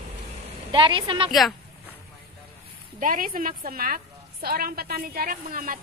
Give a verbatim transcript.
Dari semak Dari semak-semak, seorang petani jarak mengamati